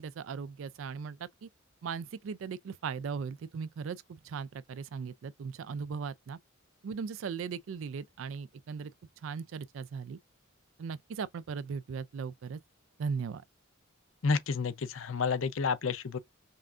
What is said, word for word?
त्याचा आरोग्याचा आणि म्हणतात, की मानसिकरित्या देखील फायदा होईल. ते तुम्ही खरंच खूप छान प्रकारे सांगितलत. तुमच्या अनुभवातना तुम्ही तुमचे सल्ले देखील दिलेत आणि एकंदरीत खूप छान चर्चा झाली. तर नक्कीच आपण परत भेटूयात लवकरच. धन्यवाद. नक्कीच, नक्कीच. मला देखील आपल्याशी बोलून